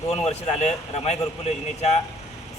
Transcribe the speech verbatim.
दोन वर्ष झालं रमाई घरकुल योजनेच्या